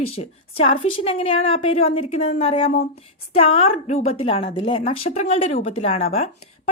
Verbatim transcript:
Fish. Star ഫിഷിന് എങ്ങനെയാണ് ആ പേര് വന്നിരിക്കുന്നതെന്ന് അറിയാമോ? സ്റ്റാർ രൂപത്തിലാണ്, അതില്ലേ നക്ഷത്രങ്ങളുടെ രൂപത്തിലാണ് അവ.